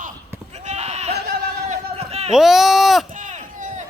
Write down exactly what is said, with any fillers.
오!